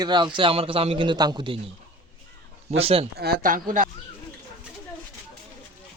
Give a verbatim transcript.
আছে আমার কাছে, আমি কিন্তু তাঙ্কু দেইনি, বুঝছেন? তাঙ্কু না